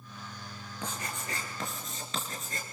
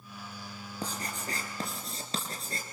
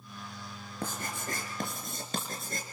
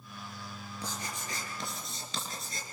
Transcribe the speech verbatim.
(no speech)